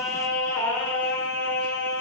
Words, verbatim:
(no speech)